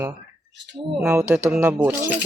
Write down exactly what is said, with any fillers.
на вот этом наборчике.